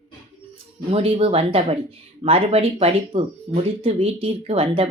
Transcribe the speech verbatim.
முடிவு வந்தபடி மறுபடி படிப்பு முடித்து வீட்டிற்கு வந்தபடி